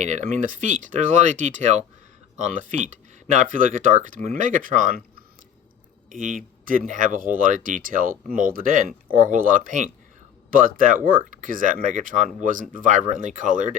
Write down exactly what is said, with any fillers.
I mean, the feet. There's a lot of detail on the feet. Now, if you look at Dark of the Moon Megatron, he didn't have a whole lot of detail molded in, or a whole lot of paint. But that worked, because that Megatron wasn't vibrantly colored,